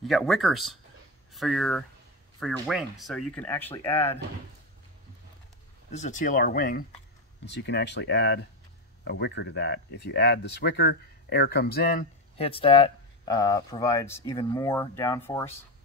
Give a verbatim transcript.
You got wickers for your for your wing, so you can actually add. This is a T L R wing, and so you can actually add a wicker to that. If you add this wicker, air comes in, hits that, uh, provides even more downforce,